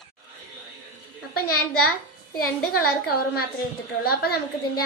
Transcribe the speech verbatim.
അപ്പം ഞാനിതാ രണ്ട് കളർ കവർ മാത്രമേ എടുത്തിട്ടുള്ളൂ. അപ്പം നമുക്കിതിൻ്റെ